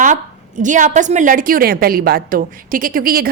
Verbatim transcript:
आप ये आपस में लड़ क्यों रहे हैं पहली बात तो, ठीक है, क्योंकि ये